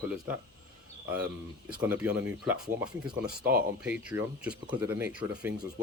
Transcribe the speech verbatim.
as that. Um, it's going to be on a new platform. I think it's going to start on Patreon just because of the nature of the things as well.